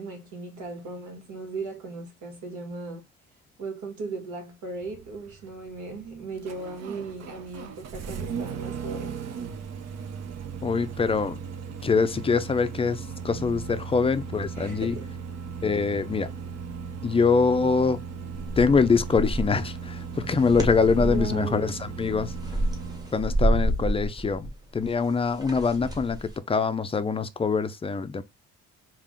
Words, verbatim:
My Chemical Romance nos dirá conozca, se llama Welcome to the Black Parade. Uy, no, me, me llevó a mi, a mi época cuando estaba más joven. Uy, pero ¿quieres, si quieres saber qué es cosas de ser joven, pues Angie, eh, mira, yo tengo el disco original porque me lo regaló uno de mis Wow. mejores amigos cuando estaba en el colegio. Tenía una, una banda con la que tocábamos algunos covers de, de